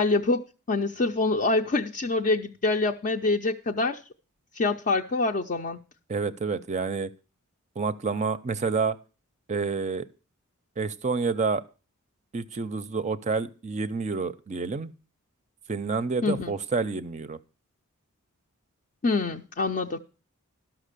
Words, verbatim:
yapıp hani sırf onu alkol için oraya git gel yapmaya değecek kadar fiyat farkı var o zaman. Evet, evet, yani konaklama mesela e, Estonya'da üç yıldızlı otel yirmi euro diyelim. Hı Finlandiya'da hı. hostel yirmi euro. Hmm, anladım.